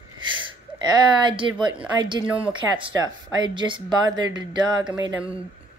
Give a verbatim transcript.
Uh, I did what I did normal cat stuff. I just bothered the dog. I made him